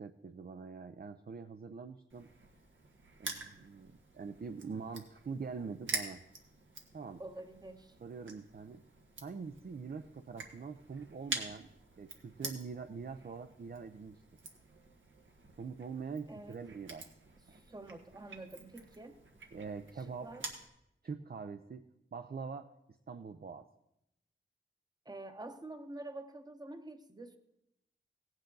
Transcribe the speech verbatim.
hissettirdi bana ya. Yani soruyu hazırlamıştım. Ee, yani bir mantıklı gelmedi bana. Tamam. Olabilir. Soruyorum bir tane. Hangisi UNESCO tarafından somut olmayan e, kültürel miras, miras olarak ilan edilmiştir? Somut olmayan kültürel evet. miras. Somut, anladım. Peki. Ee, kebap, Türk kahvesi, baklava, İstanbul Boğazı. Ee, aslında bunlara bakıldığı zaman hepsi de